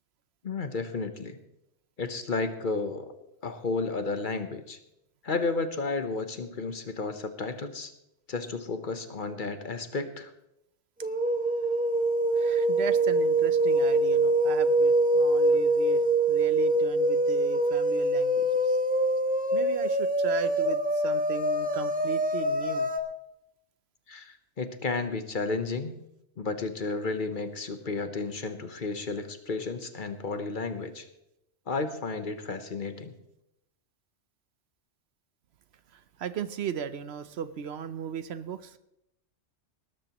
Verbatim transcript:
Yeah, definitely. It's like uh, a whole other language. Have you ever tried watching films without subtitles just to focus on that aspect? That's an interesting idea. You know, I have been only re- really done with the familiar languages. Maybe I should try it with something completely new. It can be challenging, but it uh, really makes you pay attention to facial expressions and body language. I find it fascinating. I can see that, you know. So beyond movies and books,